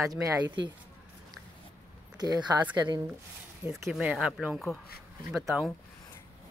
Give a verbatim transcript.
आज मैं आई थी कि ख़ास कर इन इसकी मैं आप लोगों को बताऊं